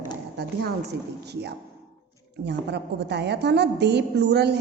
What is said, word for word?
बताया था, ध्यान से देखिए आप। यहाँ पर आपको बताया था ना दे प्लूरल